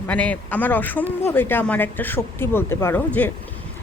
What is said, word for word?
মানে আমার অসম্ভব, এটা আমার একটা শক্তি বলতে পারো, যে